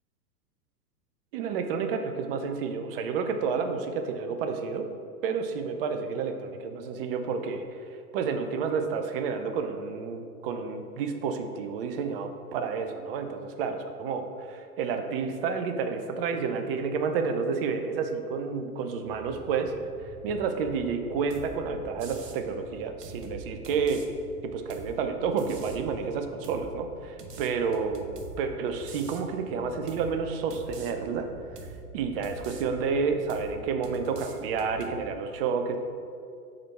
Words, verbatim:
Y la electrónica creo que es más sencillo. O sea, yo creo que toda la música tiene algo parecido, pero sí me parece que la electrónica es más sencillo porque, pues en últimas la estás generando con un, con un dispositivo diseñado para eso, ¿no? Entonces, claro, son como el artista, el guitarrista tradicional tiene que mantener los decibeles así con, con sus manos, pues, mientras que el D J cuenta con la ventaja de la tecnología, sin decir que, que pues carece de talento porque vaya y maneja esas consolas, ¿no? Pero, pero, pero sí como que te queda más sencillo al menos sostenerla y ya es cuestión de saber en qué momento cambiar y generar los choques.